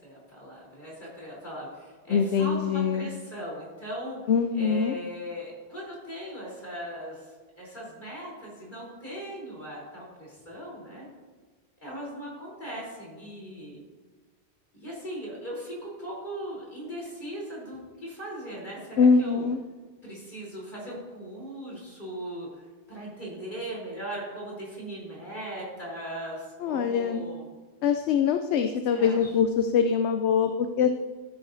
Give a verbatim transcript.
é a palavra, essa é a palavra, é, falta uma Entendi. pressão. Então, Uhum. eh, quando eu tenho essas essas metas e não tenho a tal pressão, né, elas não acontecem. E e assim, eu eu fico um pouco indecisa do que fazer, né. Será que eu Uhum. preciso fazer um curso para entender melhor como definir metas, Olha, como assim, não sei o se que que você talvez um acha? curso seria uma boa, porque